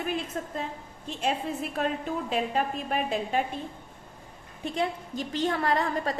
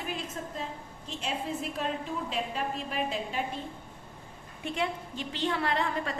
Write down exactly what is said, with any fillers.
भी लिख सकते हैं कि F is equal to delta P by delta T. ठीक है, ये P हमारा हमें पता